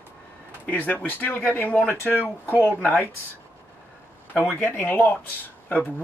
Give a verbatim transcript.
is that we're still getting one or two cold nights, and we're getting lots of